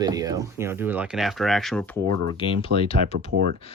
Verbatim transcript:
video, you know, do like an after action report or a gameplay type report.